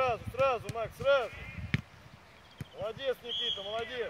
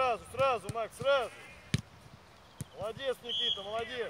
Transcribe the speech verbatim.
Сразу, сразу, Макс, сразу. Молодец, Никита, молодец.